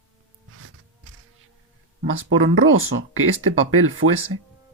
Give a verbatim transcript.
Mas por honroso que este papel fuese